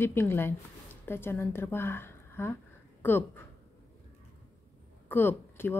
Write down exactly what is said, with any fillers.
Sleeping line. त्याच्यानंतर पहा हा कप कप किंवा